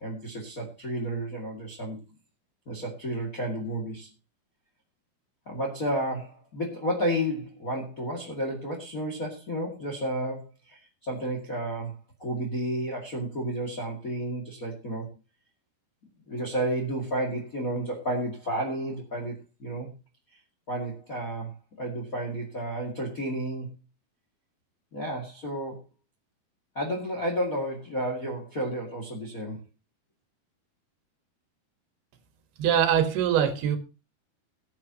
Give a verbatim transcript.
And because it's a thriller, you know, there's some there's a thriller kind of movies. Uh, But uh, but what I want to watch, what I like to watch, you know, is just you know just uh something like uh, comedy, action comedy or something, just like you know because I do find it, you know, to find it funny, to find it, you know, find it. Uh, I do find it uh, entertaining. Yeah, so I don't, know- I don't know if uh, you feel it also the same. Yeah, I feel like you.